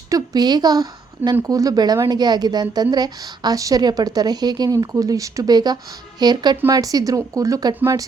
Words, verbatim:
ಎಷ್ಟು ಬೇಗ ನನ್ನ ಕೂದಲು ಬೆಳವಣಿಗೆ ಆಗಿದೆ ಅಂತಂದರೆ ಆಶ್ಚರ್ಯ ಪಡ್ತಾರೆ. ಹೇಗೆ ನಿನ್ನ ಕೂದಲು ಇಷ್ಟು ಬೇಗ ಹೇರ್ ಕಟ್ ಮಾಡಿಸಿದ್ರು ಕೂದಲು ಕಟ್ ಮಾಡಿಸಿ